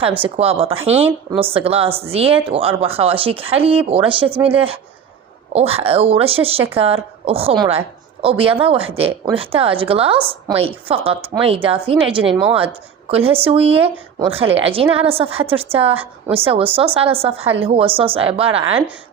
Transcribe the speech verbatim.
خمس كواب طحين، نص قلاص زيت، وأربع خواشيك حليب، ورشة ملح، ورشة شكر، وخمرة، وبيضة وحدة. ونحتاج قلاص مي، فقط مي دافي. نعجن المواد كلها سوية، ونخلي العجينة على صفحة ترتاح، ونسوي الصوص على صفحة، اللي هو الصوص عبارة عن